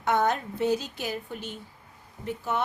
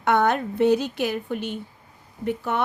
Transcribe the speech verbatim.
are very carefully because